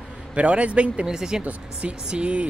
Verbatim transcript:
Pero ahora es veinte mil seiscientos. Sí, sí,